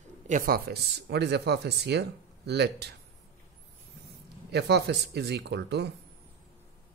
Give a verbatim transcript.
f of s. What is f of s here? Let f of s is equal to